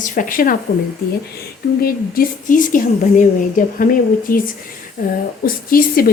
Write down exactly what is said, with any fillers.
satisfaction आपको मिलती है, क्योंकि जिस चीज़ के हम बने हुए हैं, जब हमें वो चीज़ उस चीज़ से